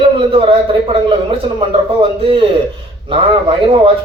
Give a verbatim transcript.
இருந்து வர திரைப்படங்களை விமர்சனம் பண்றப்ப வந்து நான் பயங்கரமா வாட்ச்